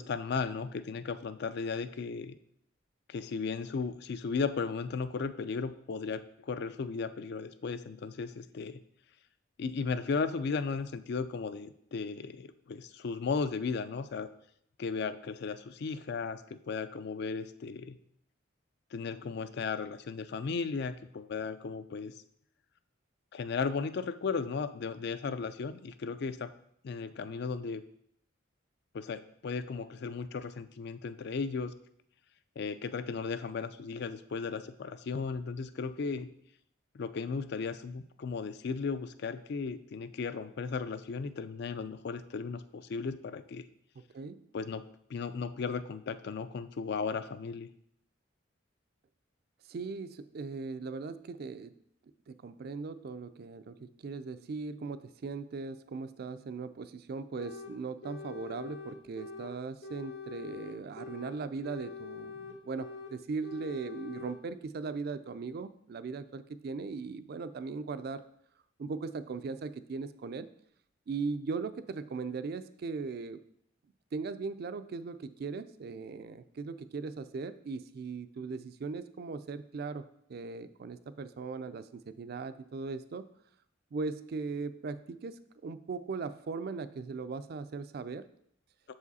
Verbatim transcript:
tan mal, ¿no? Que tiene que afrontar la idea de que que si bien su si su vida por el momento no corre peligro, podría correr su vida peligro después. Entonces, este, y y me refiero a su vida, no en el sentido como de de, pues, sus modos de vida, ¿no? O sea, que vea crecer a sus hijas, que pueda como ver, este, tener como esta relación de familia, que pueda como, pues, generar bonitos recuerdos, ¿no? De de esa relación, y creo que está en el camino donde, pues, eh, puede como crecer mucho resentimiento entre ellos, eh, qué tal que no le dejan ver a sus hijas después de la separación. Entonces, creo que lo que a mí me gustaría es bu como decirle o buscar que tiene que romper esa relación y terminar en los mejores términos posibles para que, Okey. pues, no pi no no pierda contacto, ¿no? Con su ahora familia. Sí, s eh, la verdad es que te te comprendo todo lo que lo que quieres decir, cómo te sientes, cómo estás en una posición, pues, no tan favorable, porque estás entre arruinar la vida de tu bueno, decirle y romper quizás la vida de tu amigo, la vida actual que tiene y, bueno, también guardar un poco esta confianza que tienes con él. Y yo lo que te recomendaría es que tengas bien claro qué es lo que quieres, eh, qué es lo que quieres hacer, y si tu decisión es como ser claro, eh, con esta persona, la sinceridad y todo esto, pues que practiques un poco la forma en la que se lo vas a hacer saber.